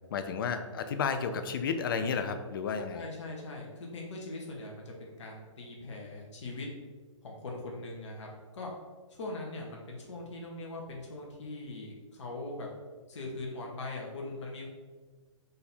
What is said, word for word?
หมายถึงว่าอธิบายเกี่ยวกับชีวิตอะไรงี้เหรอครับหรือว่ายังไงใช่ๆๆคือเพลงเพื่อชีวิตส่วนใหญ่มันจะเป็นการตีแผ่ชีวิตของคนคนหนึ่งอะครับก็ช่วงนั้นเนี่ยมันเป็นช่วงที่ต้องเรียกว่าเป็นช่วงที่เขาแบบสื่อผืนหมอนใบอะคุณมันมี